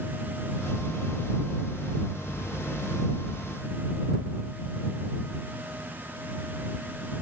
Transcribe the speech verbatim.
(no speech)